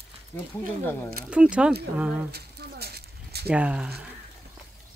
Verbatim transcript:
이건 풍천장어예요. 풍천? 아. 야.